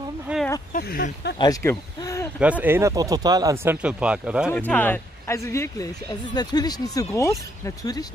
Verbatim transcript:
Umher. Aşkım, das erinnert doch total an Central Park, oder? Total. Also wirklich. Es ist natürlich nicht so groß, natürlich